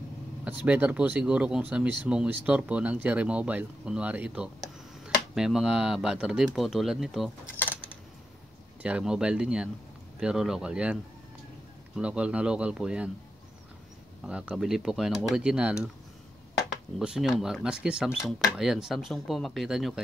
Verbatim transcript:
Mas better po siguro kung sa mismong store po ng Cherry Mobile. Kunwari ito, may mga battery din po tulad nito. Cherry Mobile din yan, pero local yan. Local na local po yan. Makakabili po kayo ng original. Kung gusto nyo, maski Samsung po. Ayan, Samsung po, makita nyo kayo.